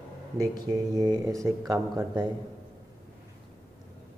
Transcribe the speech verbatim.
देखिए ये ऐसे काम करता है।